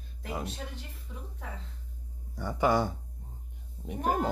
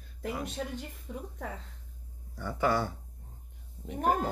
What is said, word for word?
Tem um cheiro de fruta. Ah, tá. Bem cremoso.